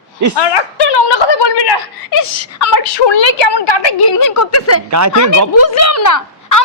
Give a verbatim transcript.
আর একটা নোংরা কথা বলবি না। ইস, আমার শুনলে কেমন গাটা ঘিন ঘিন করতেছে। আমি বুঝলাম না।